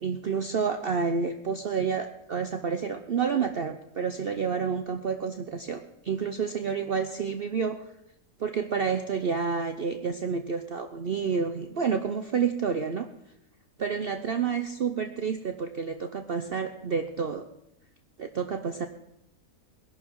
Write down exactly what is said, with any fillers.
Incluso al esposo de ella lo desaparecieron. No lo mataron, pero sí lo llevaron a un campo de concentración. Incluso el señor igual sí vivió, porque para esto ya, ya, ya se metió a Estados Unidos. Y bueno, como fue la historia, ¿no? Pero en la trama es súper triste porque le toca pasar de todo. Le toca pasar